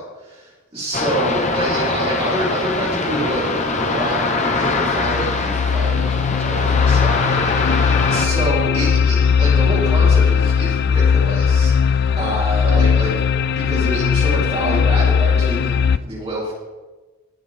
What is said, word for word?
So, like, they're, they're going to do what So, it, like, the whole concept is, is ridiculous. Uh, like, like, because there's so much value added by taking the oil